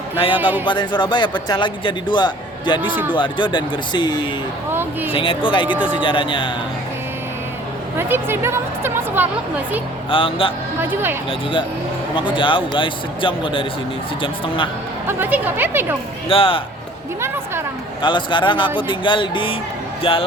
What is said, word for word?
Nah yang Kabupaten Surabaya pecah lagi jadi dua. Jadi ah. Sidoarjo dan Gresik. Oh gitu. Seingatku kayak gitu sejarahnya. Oke. Berarti bisa dibilang kamu tuh termasuk warlock nggak sih? Uh, enggak. Enggak juga ya? Enggak juga. Rumahku jauh guys, sejam kok dari sini, sejam setengah. Oh berarti nggak P P dong? Enggak. Gimana sekarang? Kalau sekarang aku tinggal di Jalan